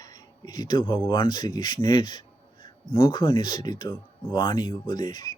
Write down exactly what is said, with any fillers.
এটি তো ভগবান শ্রীকৃষ্ণের মুখ নিঃসৃত বাণী উপদেশ।